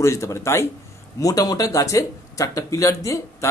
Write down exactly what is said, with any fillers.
পড়ে যেতে পারে। তাই মোটা মোটা গাছের চারটা পিলার দিয়ে